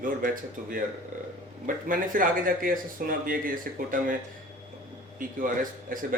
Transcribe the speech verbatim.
lower batch है तो we are, but मैंने फिर आगे जाके ऐसे सुना भी है कि जैसे कोटा में पी क्यू आर एस ऐसे